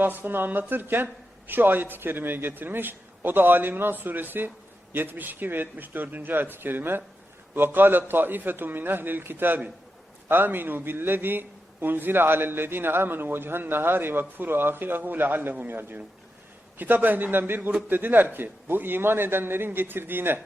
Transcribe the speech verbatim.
vasfını anlatırken şu ayet-i kerimeyi getirmiş. O da Ali İmran suresi yetmiş iki ve yetmiş dördüncü ayet-i kerime. وَقَالَتْ طَائِفَةٌ مِنْ أَهْلِ الْكِتَابِ آمِنُوا بِالَّذ۪ي اُنْزِلَ عَلَى الَّذ۪ينَ آمَنُوا وَجْهَ النَّهَارِ وَكْفُرُوا آخِرَهُ لَعَلَّهُمْ يَرْجِعُونَ. Kitap ehlinden bir grup dediler ki bu iman edenlerin getirdiğine